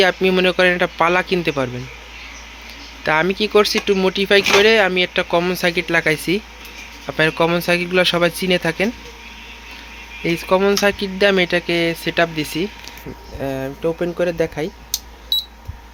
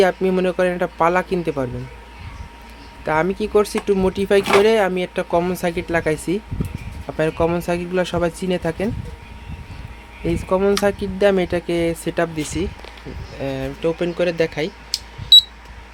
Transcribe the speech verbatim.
আপনি মনে করেন একটা পালা কিনতে পারবেন। তা আমি কি করছি, একটু মডিফাই করে আমি একটা কমন সার্কিট লাগাইছি। আপনার কমন সার্কিটগুলো সবাই চিনে থাকেন। এই কমন সার্কিট দিয়ে আমি এটাকে সেট আপ দিছি। এটা ওপেন করে দেখাই।